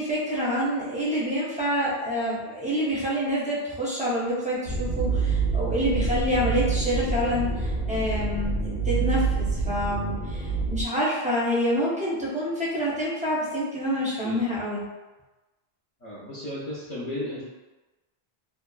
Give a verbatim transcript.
فكرة عن إيه اللي بينفع، آآ إيه اللي بيخلّي الناس ديّة تخش على الwebsite تشوفه، أو إيه اللي بيخلّي عملية الشِرا فعلًا آمم تتنفّذ. فمش عارفة، هي ممكن تكون فكرة تنفع، بس يمكن أنا مش إمم. فاهماها أوي. آه، بُصّي هو التست كامبين